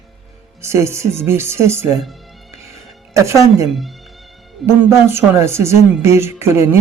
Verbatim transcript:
sessiz bir sesle, "Efendim, bundan sonra sizin bir köleniz